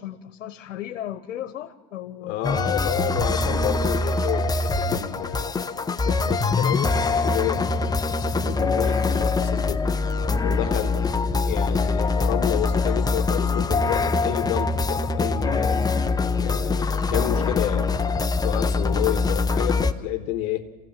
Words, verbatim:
عشان ما تحصلش حريقة أو كده صح؟ أو اه اه طبعا عشان برضو ال- التلوث دخل يعني قربنا وسط حاجة خالص ممكن توقف أي جلطة توقف أي تعمل مشكلة يعني توقف سنوية توقف حاجة تلاقي الدنيا إيه